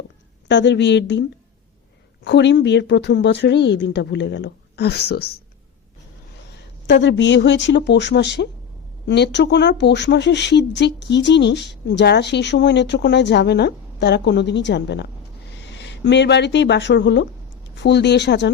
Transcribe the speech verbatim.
তাদের বিয়ের দিন। করিম বিয়ের প্রথম বছরেই এই দিনটা ভুলে গেল, আফসোস। তাদের বিয়ে হয়েছিল পৌষ মাসে। নেত্রকোনার পৌষ মাসের শীত যে কি জিনিস, যারা সেই সময় নেত্রকোনায় যাবে না তারা কোনোদিনই জানবে না। মেয়ের বাড়িতেই বাসর হলো, ফুল দিয়ে সাজানো।